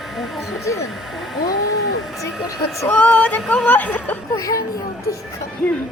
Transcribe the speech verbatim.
어, 커지는. 오, 찌그러지. 오, 잠깐만. 고양이 어디가?